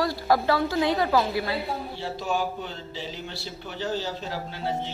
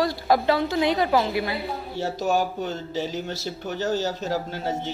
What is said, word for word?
Up down तो नहीं कर पाऊंगी मैं। या तो आप दिल्ली में शिफ्ट हो जाओ या फिर अपने नजदीक